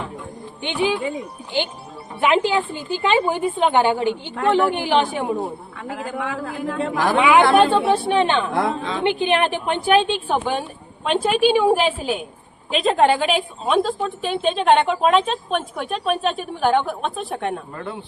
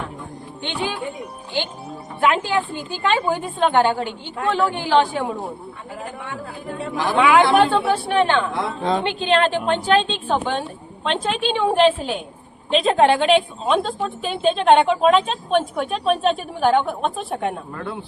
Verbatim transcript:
ती जी एक जाणटी असली ती काय भंय दिसलो घरा कडेन इतलो लोक येयलो अशें म्हणून मारपाचो प्रश्न ना तुमी कितें आहा ते पंचायतीक संबंध पंचायतीन येवंक जाय आसले तेच्या घरा कडेन ऑन द स्पॉट तेच्या घरा कडेन कोणाच्याच पंच खंयच्याच पंचायतीचे तुमी घरा वचूंक शकना.